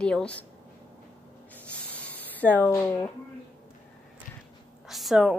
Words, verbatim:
deals. So, so.